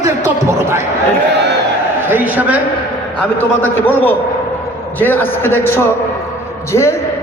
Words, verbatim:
তৎপরতায়। সেই হিসাবে আমি তোমাদেরকে বলবো যে আজকে দেখছো যে